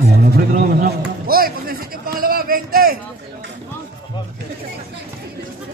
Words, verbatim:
Wala free throw, masok. Hoy, pag nasit yung pangalawa, twenty.